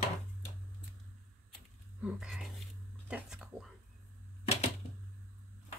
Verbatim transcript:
Okay, that's cool.